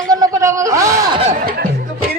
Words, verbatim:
नको नको